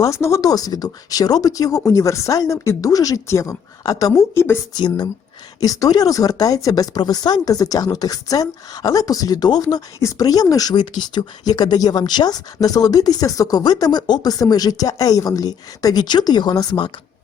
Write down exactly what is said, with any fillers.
власного досвіду, що робить його універсальним і дуже життєвим, а тому і безцінним. Історія розгортається без провисань та затягнутих сцен, але послідовно і з приємною швидкістю, яка дає вам час насолодитися соковитими описами життя Ейвонлі та відчути його на смак.